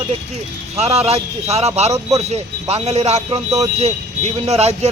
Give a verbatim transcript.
দেখছি সারা রাজ্য সারা ভারতবর্ষে বাঙালিরা আক্রান্ত হচ্ছে, বিভিন্ন রাজ্যের